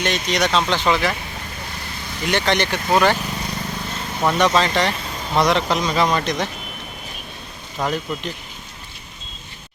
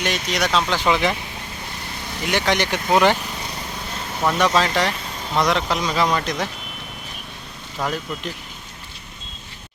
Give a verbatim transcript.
ಇಲ್ಲೇ ಐತಿ ಇದ ಕಾಂಪ್ಲೆಕ್ಸ್ ಒಳಗೆ ಇಲ್ಲೇ ಖಾಲಿ ಆಕೈತಿ ಪೂರ ಒಂದ ಪಾಯಿಂಟ್ ಮದರ ಕಲ್ ಮೆಗಾ ಮಾರ್ಟ್ ಇದೆ ತಾಳಿಕೋಟಿ